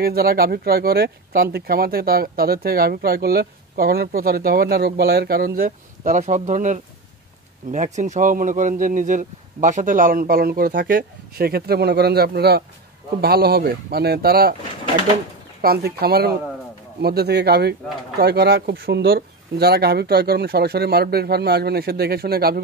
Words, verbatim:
যারা গাভী ক্রয় করে প্রান্তিক খামার থেকে তাদের থেকে গাভী ক্রয় করলে কখনো প্রতারিত হবে না রোগ বালাইয়ের কারণ যে তারা সব ধরনের ভ্যাকসিন সহ মনে করেন যে নিজের বাসাতে লালন পালন করে থাকে, সেই ক্ষেত্রে মনে করেন যে আপনারা খুব ভালো হবে। মানে তারা একদম প্রান্তিক খামারের মধ্যে থেকে গাভী ক্রয় করা খুব সুন্দর। যারা গাভী ক্রয় করবেন সরাসরি মারুফ ডেইরি ফার্মে আসবেন, এসে দেখে শুনে গাভী